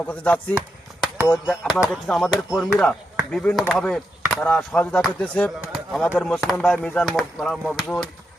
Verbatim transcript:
কাছে যাচ্ছি। তো আপনারা দেখছেন আমাদের কর্মীরা বিভিন্নভাবে তারা সহযোগিতা করতেছে। আমাদের মুসলিম ভাই মিজান মফিজুল